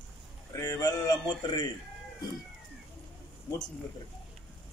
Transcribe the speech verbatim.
Rebella Motre. Motre.